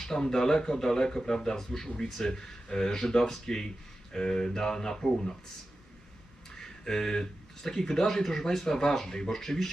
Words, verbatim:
tam daleko, daleko, prawda, wzdłuż ulicy Żydowskiej na, na północ. Z takich wydarzeń, proszę Państwa, ważnych, bo rzeczywiście